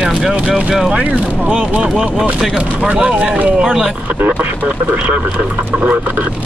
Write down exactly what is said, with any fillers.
Down, go, go, go. Whoa, whoa, whoa, whoa. Take a hard left. Hard left.